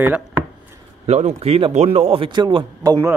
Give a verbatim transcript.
lắm. Lỗ thùng khí là bốn lỗ ở phía trước luôn, bông nó là